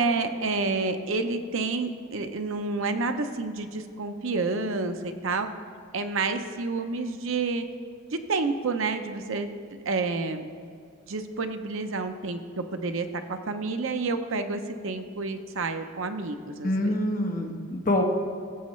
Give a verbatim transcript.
É, ele tem eh, não é nada assim de desconfiança e tal, é mais ciúmes de de tempo, né, de você, eh, disponibilizar um tempo que eu poderia estar com a família e eu pego esse tempo e saio com amigos, às vezes. Hum, bom.